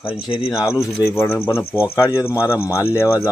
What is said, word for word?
ખંચેરીને આલું છું ભાઈ, પણ મને પહોંચાડજો તો મારા માલ લેવા જાવ.